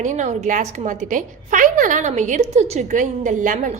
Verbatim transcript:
நான் ஒரு கிளாஸ்க்கு மாற்றிட்டேன். ஃபைனலாக நம்ம எடுத்து வச்சுருக்கிற இந்த லெமன்